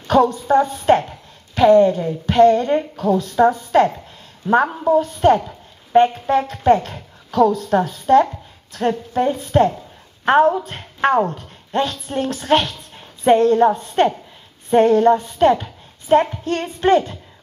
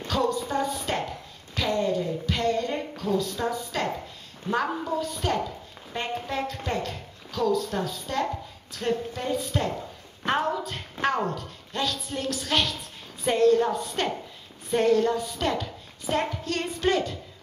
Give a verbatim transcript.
coaster step, pedal, pedal, coaster step, mambo step, back, back, back, coaster step, triple step, out, out, rechts, links, rechts, sailor step, sailor step, step, heel split,